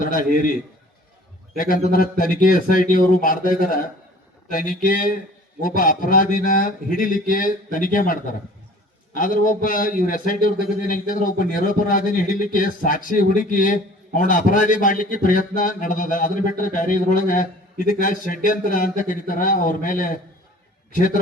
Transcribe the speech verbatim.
ಹೇರಿ ಯಾಕಂತಂದ್ರೆ ತನಿಖೆ ಎಸ್ ಐ ಟಿ ಅವರು ಮಾಡ್ತಾ ಇದಾರ. ತನಿಖೆ ಒಬ್ಬ ಅಪರಾಧಿನ ಹಿಡಿಲಿಕ್ಕೆ ತನಿಖೆ ಮಾಡ್ತಾರ, ಆದ್ರೆ ಒಬ್ಬ ಇವ್ರ ಎಸ್ ಐ ಟಿ ಅವ್ರ ತೆಗೆದು ಏನಾಗ್ತಂದ್ರೆ ಒಬ್ಬ ನಿರಪರಾಧಿನ ಹಿಡಿಲಿಕ್ಕೆ ಸಾಕ್ಷಿ ಹುಡುಕಿ ಅವನ ಅಪರಾಧಿ ಮಾಡ್ಲಿಕ್ಕೆ ಪ್ರಯತ್ನ ನಡೆದದ. ಅದನ್ನ ಬಿಟ್ಟರೆ ಬೇರೆ ಇದ್ರೊಳಗೆ ಇದಕ್ಕೆ ಷಡ್ಯಂತ್ರ ಅಂತ ಕರೀತಾರ. ಅವ್ರ ಮೇಲೆ ಕ್ಷೇತ್ರ